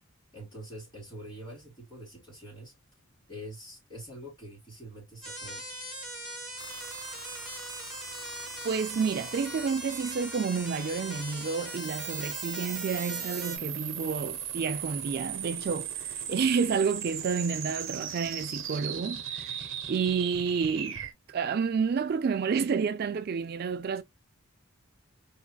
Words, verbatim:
Entonces, el sobrellevar ese tipo de situaciones es, es algo que difícilmente se aprende. Pues mira, tristemente sí soy como mi mayor enemigo y la sobreexigencia es algo que vivo día con día. De hecho, es algo que he estado intentando trabajar en el psicólogo y am, no creo que me molestaría tanto que viniera de otras